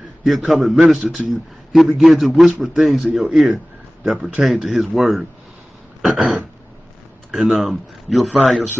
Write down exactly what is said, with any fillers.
He'll come and minister to you. He'll begin to whisper things in your ear that pertain to his word. And um, you'll find yourself